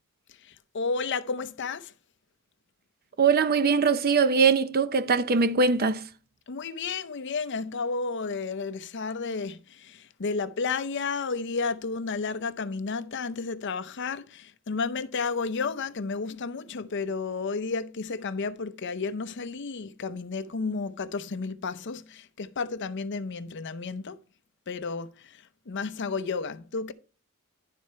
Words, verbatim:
Hola, ¿cómo estás? Hola, muy bien, Rocío, bien. ¿Y tú qué tal? ¿Qué me cuentas? Muy bien, muy bien. Acabo de regresar de, de la playa. Hoy día tuve una larga caminata antes de trabajar. Normalmente hago yoga, que me gusta mucho, pero hoy día quise cambiar porque ayer no salí y caminé como catorce mil pasos, que es parte también de mi entrenamiento, pero más hago yoga. ¿Tú qué?